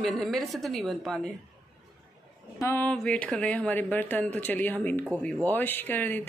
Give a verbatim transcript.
मेरे से तो नहीं बन पाने। हाँ वेट कर रहे हैं हमारे बर्तन, तो चलिए हम इनको भी वॉश कर देते